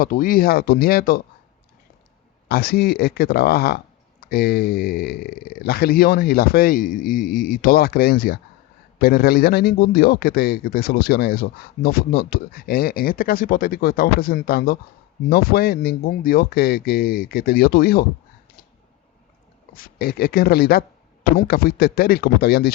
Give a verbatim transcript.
a tu hija, a tus nietos. Así es que trabaja eh, las religiones y la fe y, y, y todas las creencias. Pero en realidad no hay ningún Dios que te, que te solucione eso. No, no, en, en este caso hipotético que estamos presentando, no fue ningún Dios que, que, que te dio tu hijo. Es, es que en realidad tú nunca fuiste estéril, como te habían dicho.